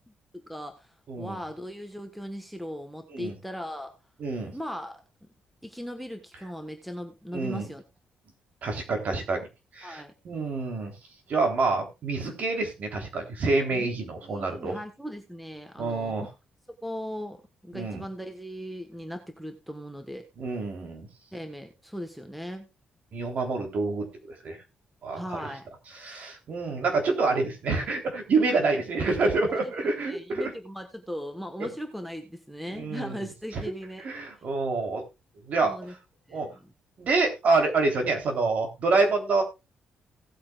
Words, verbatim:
とかうん。はどういう状況にしろ持っていったうん。ら、うん。まあ、生き延びる期間はめっちゃの伸うん。びますよね。確かに確かに。はい。うん。じゃあまあ、水系ですね、確かに。生命維持の、そうなると。はい、そうですね。あの、うそこが一ん。番大事になってくると思うので、うん。生命、そうですよね。身を守る道具ってことですね。わかりまはい。した。うん。なんかちょっとあれですね。夢がないですね。そうですよね。夢っていうか、まあちょっと、まあ面白くないですうね。ん。話的にね。おじゃあ、そうですおね。で、あれ、あれですよね。その、ドラえもんの